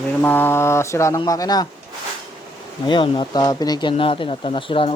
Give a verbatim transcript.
Hindi na masira ng makina. Ngayon, at uh, pinigyan natin at uh, nasira ng